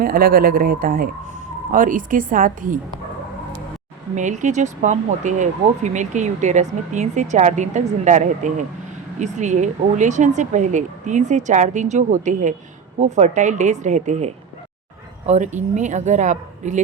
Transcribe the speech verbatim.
अलग अलग रहता है। और इसके साथ ही मेल के जो स्पर्म होते हैं वो फीमेल के यूटेरस में तीन से चार दिन तक ज़िंदा रहते हैं। इसलिए ओवुलेशन से पहले तीन से चार दिन जो होते हैं वो फर्टाइल डेज रहते हैं। और इनमें अगर आप